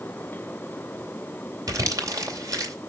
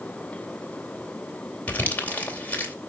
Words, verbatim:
(no speech)